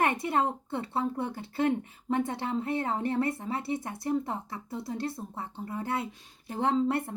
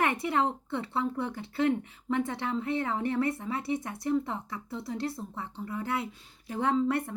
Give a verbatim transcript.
แต่ที่เราเกิดความกลัวเกิดขึ้นมันจะทำให้เราเนี่ยไม่สามารถที่จะเชื่อมต่อกับตัวตนที่สูงกว่าของเราได้หรือว่าไม่สามารถ